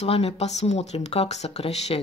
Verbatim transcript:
с вами посмотрим, как сокращать